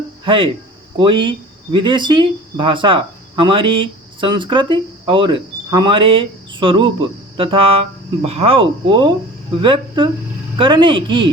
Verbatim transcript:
है। कोई विदेशी भाषा हमारी संस्कृति और हमारे स्वरूप तथा भाव को व्यक्त करने की